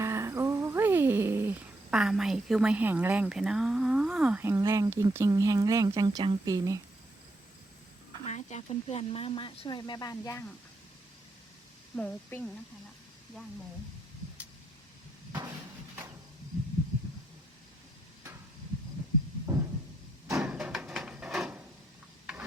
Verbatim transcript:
โอ้ยป่าใหม่คือไม่แห้งแรงแท้เนาะแห้งแรงจริงๆแห้งแรงจังๆปีนี้มาจากเพื่อนๆมามาช่วยแม่บ้านย่างหมูปิ้งนะคะนะย่างหมู